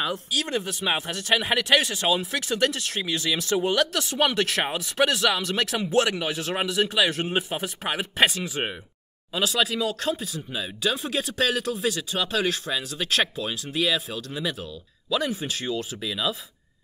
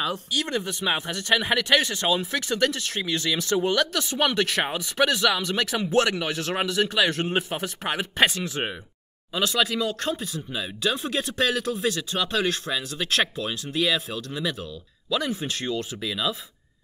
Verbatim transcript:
mouth. Even if this mouth has its own halitosis hole and freaks and dentistry museum, so we'll let this wonder child spread his arms and make some whirring noises around his enclosure and lift off his private petting zoo. On a slightly more competent note, don't forget to pay a little visit to our Polish friends at the checkpoints in the airfield in the middle. One infantry ought to be enough.